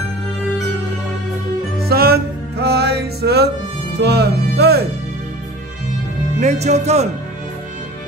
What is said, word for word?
三开始，准备 ，Natural turn。